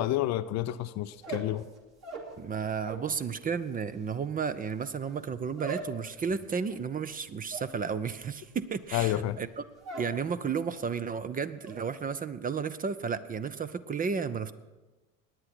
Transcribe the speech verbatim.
بعدين ولا الكلية تخلص ومش تتكلموا؟ ما بص، المشكله ان ان هم يعني مثلا هم كانوا كلهم بنات، والمشكله التاني ان هم مش مش سفله قوي ايوه فاهم. يعني يعني هم كلهم محترمين. هو بجد لو احنا مثلا يلا نفطر، فلا يعني نفطر في الكليه يا ما نفطر.